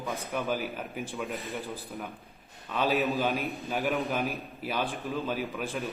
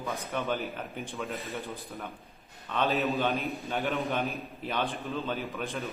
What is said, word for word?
పస్కా బలి అర్పించబడ్డట్లుగా చూస్తున్నాం. ఆలయము కానీ నగరం కానీ యాజకులు మరియు ప్రజలు